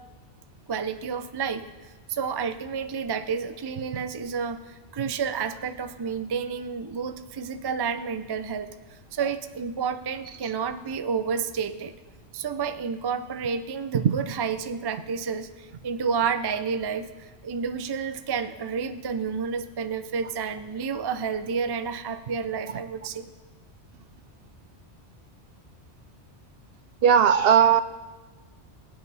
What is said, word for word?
quality of life. So ultimately, that is cleanliness is a crucial aspect of maintaining both physical and mental health. So its important cannot be overstated. So by incorporating the good hygiene practices into our daily life, individuals can reap the numerous benefits and live a healthier and a happier life, I would say. Yeah, uh,